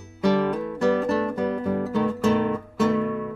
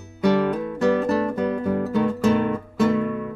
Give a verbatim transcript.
(no speech)